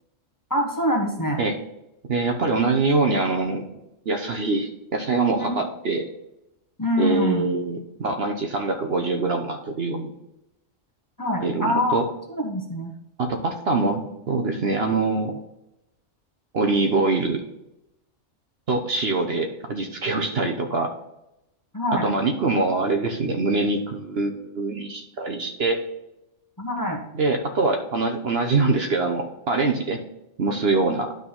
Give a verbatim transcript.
あ、そうなんですね。ええ。で、やっぱり同じようにあの、野菜、野菜はもう測って、うえん。ー、まあ、毎日 さんびゃくごじゅうグラム は取るようにはい。しているのああ、と、そうなんですね。あとパスタもそうですね、あの、オリーブオイルと塩で味付けをしたりとか、あとまあは肉もあれですね、胸肉にしたりして、い。はい。で、あとは同じ、同じなんですけど、あの、まあ、レンジで蒸すような